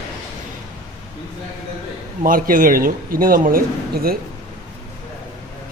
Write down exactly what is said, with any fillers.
Mark ചെയ്ത് കഴിഞ്ഞു. ഇനി നമ്മൾ ഇത്